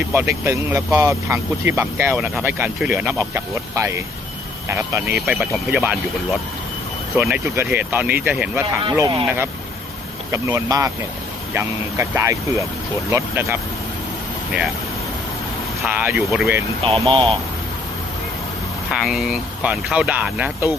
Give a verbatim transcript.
ปอเต็กตึงแล้วก็ทางกู้ชีพบางแก้วนะครับให้การช่วยเหลือนำออกจากรถไปนะครับตอนนี้ไปปฐมพยาบาลอยู่บนรถส่วนในจุดเกิดเหตุตอนนี้จะเห็นว่าถังลมนะครับจำนวนมากเนี่ยยังกระจายเกลื่อนส่วนรถนะครับเนี่ยคาอยู่บริเวณต่อหม้อทางก่อนเข้าด่านนะตู้